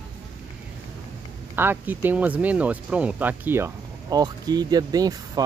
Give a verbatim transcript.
Aqui tem umas menores. Pronto, aqui ó, orquídea denfal.